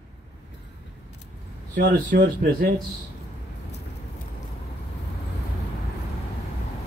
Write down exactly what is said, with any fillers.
Senhoras e senhores presentes,